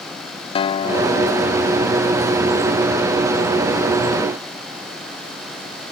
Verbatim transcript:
(no speech)